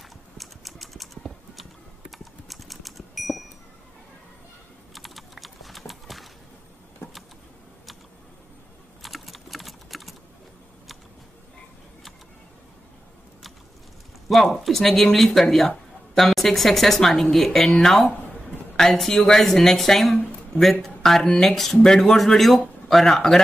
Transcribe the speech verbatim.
Wow, इसने game leave कर दिया, तो हम इसे एक सक्सेस मानेंगे। And now I will see you guys next time with our next bed Wars video. और अगर